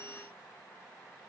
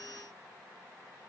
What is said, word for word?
(no speech)